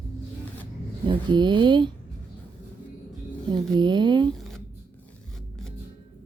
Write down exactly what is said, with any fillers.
여기 여기